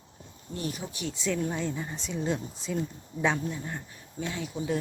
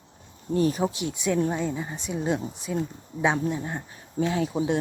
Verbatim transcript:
นี่เขาขีดเส้นไว้นะคะเส้นเหลืองเส้นดำเนี่ยนะคะไม่ให้คนเดิน